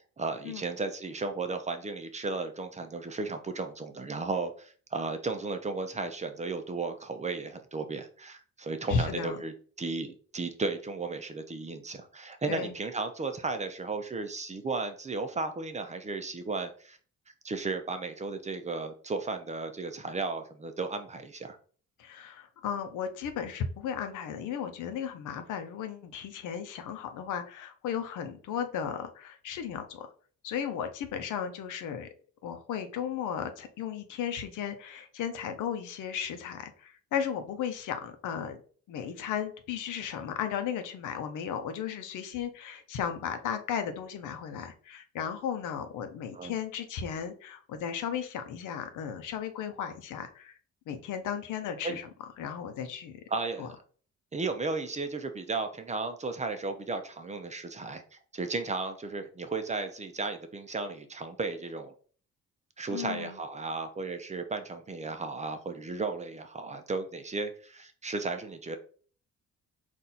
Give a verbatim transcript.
呃，以前嗯。在自己生活的环境里吃了的中餐都是非常不正宗的，然后，呃，正宗的中国菜选择又多，口味也很多变，所以通常是的。这都是第一第一对中国美食的第一印象。诶，那你对。平常做菜的时候是习惯自由发挥呢，还是习惯就是把每周的这个做饭的这个材料什么的都安排一下儿？呃，我基本是不会安排的，因为我觉得那个很麻烦，如果你提前想好的话，会有很多的事情要做。所以我基本上就是我会周末采用一天时间先采购一些食材，但是我不会想，呃，每一餐必须是什么，按照那个去买，我没有，我就是随心想把大概的东西买回来。然后呢，我每嗯。天之前我再稍微想一下，嗯，稍微规划一下，每天当天的吃诶什么，然后我再去啊，做。你有没有一些就是比较平常做菜的时候比较常用的食材，就是经常就是你会在自己家里的冰箱里常备这种蔬菜也嗯。好啊，或者是半成品也好啊，或者是肉类也好啊，都哪些食材是你觉